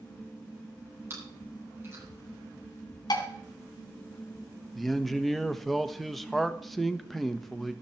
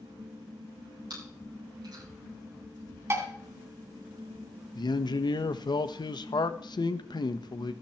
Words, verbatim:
The engineer felt his heart sink painfully.